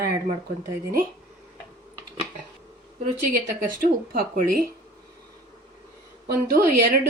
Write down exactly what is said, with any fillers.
Add ಮಾಡ್ಕೊತಾ ಇದ್ದೀನಿ. ರುಚಿಗೆ ತಕ್ಕಷ್ಟು ಉಪ್ಪು ಹಾಕ್ಕೊಳ್ಳಿ. ಒಂದು ಎರಡು